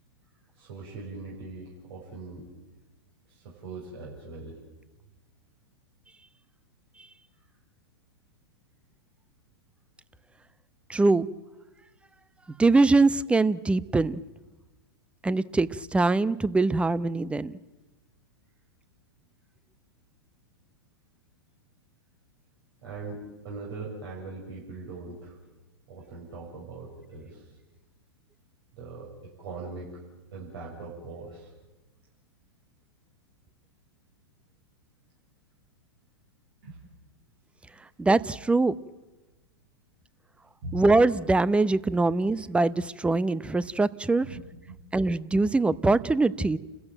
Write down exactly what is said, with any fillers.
Social unity often suffers as well. True, divisions can deepen, and it takes time to build harmony then. And another angle people don't often talk about is the economic impact of wars. That's true. Wars damage economies by destroying infrastructure and reducing opportunity.